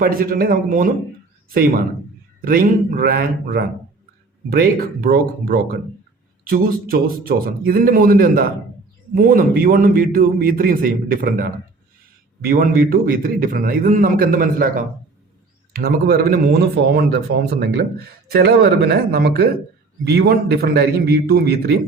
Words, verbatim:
പഠിച്ചിട്ടുണ്ടെങ്കിൽ നമുക്ക് മൂന്നും സെയിം ആണ്. Ring, rang, wrung. ബ്രേക്ക്, ബ്രോക്ക്, ബ്രോക്കൺ. Choose, chose, chosen. ഇതിൻ്റെ മൂന്നിൻ്റെ എന്താ? മൂന്നും വി വണ്ണും വി ടുവും വി ത്രീയും സെയിം, ഡിഫറൻ്റ് ആണ്. V one V two V three different ആണ്. ഇതിൽ നമുക്ക് എന്ത് മനസ്സിലാക്കാം? നമുക്ക് വെർബിന് മൂന്ന് ഫോം ഉണ്ട് ഫോംസ് ഉണ്ടെങ്കിലും ചില വെർബിന് നമുക്ക് വി വൺ ഡിഫറൻ്റ് ആയിരിക്കും, വി ടുവും വി ത്രീയും